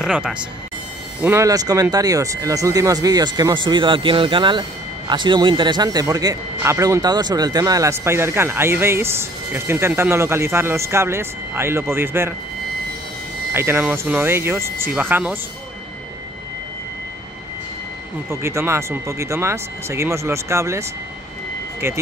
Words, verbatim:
rotas. Uno de los comentarios en los últimos vídeos que hemos subido aquí en el canal ha sido muy interesante porque ha preguntado sobre el tema de la Spydercam. Ahí veis que estoy intentando localizar los cables, ahí lo podéis ver. Ahí tenemos uno de ellos. Si bajamos un poquito más, un poquito más, seguimos los cables que